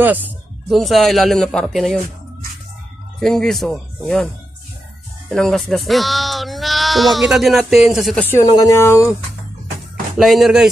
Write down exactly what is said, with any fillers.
Guys, doon sa ilalim na party na yun. Yun guys, oh. Ayan. Yan ang gas-gas niya. Oh, no. So makita din natin sa sitwasyon ng kanyang liner guys.